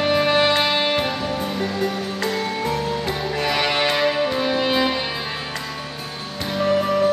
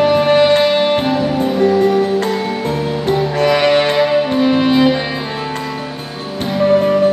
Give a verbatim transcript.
(no speech)